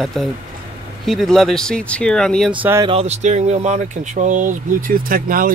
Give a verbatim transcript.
Got the heated leather seats here on the inside, all the steering wheel mounted controls, Bluetooth technology.